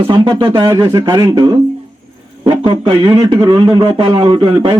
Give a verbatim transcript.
సంపత్తో తయారు చేసే కరెంటు ఒక్కొక్క యూనిట్ కు రెండు రూపాయల నలభై తొమ్మిది పైసలు